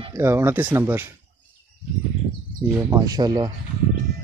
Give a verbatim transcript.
उनतीस नंबर। ये माशाल्लाह